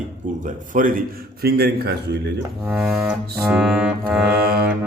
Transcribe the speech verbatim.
પૂરું થાય. ફરીથી ફિંગરિંગ ખાસ જોઈ લેજો.